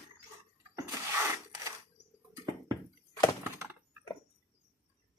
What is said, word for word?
(no speech)